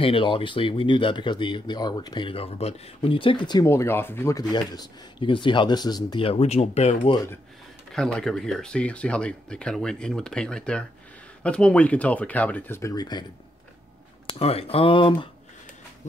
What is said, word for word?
painted, obviously. We knew that because the, the artwork's painted over. But when you take the T-molding off, if you look at the edges, you can see how this isn't the original bare wood. Kind of like over here. See see how they, they kind of went in with the paint right there? That's one way you can tell if a cabinet has been repainted. Alright, um...